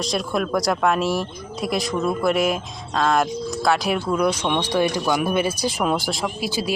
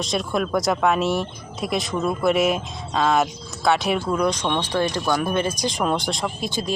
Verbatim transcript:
সর্ষের খোল পচা পানি থেকে শুরু করে আর কাঠের গুঁড়ো সমস্ত একটু গন্ধ বেরোচ্ছে, সমস্ত সব কিছু দিয়ে